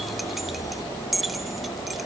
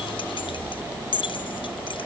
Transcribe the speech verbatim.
(no speech)